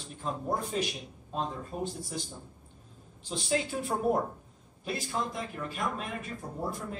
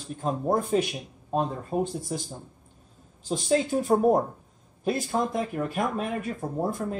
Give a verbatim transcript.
become more efficient on their hosted system. So stay tuned for more. Please contact your account manager for more information.